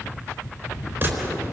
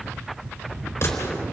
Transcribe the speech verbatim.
(no speech)